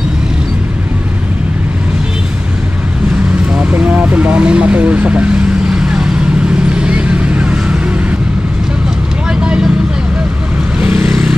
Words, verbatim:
Uh, tingnan natin baka may matuulsak eh.